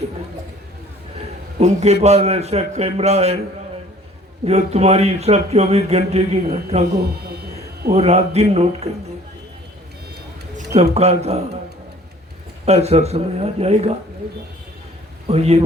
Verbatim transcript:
उनके पास ऐसा कैमरा है जो तुम्हारी सब चौबीस घंटे की घटना को वो रात दिन नोट कर दे। तब कहा था ऐसा समय आ जाएगा और ये